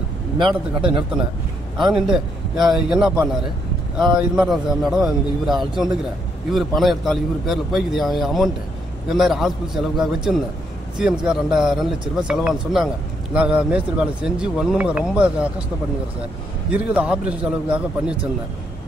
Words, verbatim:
மேடத்துக்கிட்ட நிறுத்தினேன். அங்கே நின்று என்ன பண்ணார், இது மாதிரி தான் சார் மேடம், இந்த இவர் அழைச்சி வந்துக்கிறேன், இவர் பணம் எடுத்தாலும் இவர் பேரில் போய்க்குது அமௌண்ட்டு, இது மாதிரி ஹாஸ்பிட்டல் செலவுக்காக வச்சுருந்தேன். சிஎம்ஸ்கார் ரெண்டா ரெண்டு லட்ச ரூபாய் செலவான்னு சொன்னாங்க. நாங்கள் மேஸ்திரி வேலை செஞ்சு ஒன்றும் ரொம்ப கஷ்டப்படுங்கிறேன் சார். இருக்குது ஆப்ரேஷன் செலவுக்காக பண்ணி வச்சுருந்தேன்.